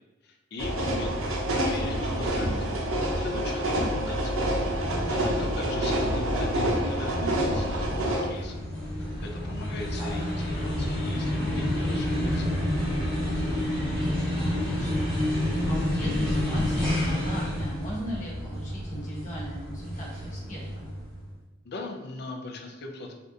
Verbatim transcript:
iyi gidiyor. Benim havalarım kapatmaktan uçanlarından sonra fakat önce senin kendini vermemiz lazım. Это помогает сориентироваться, если мы не получается. А вот если ситуация стандартная, можно ли получить индивидуальную консультацию эксперта? Да, на большинстве платформ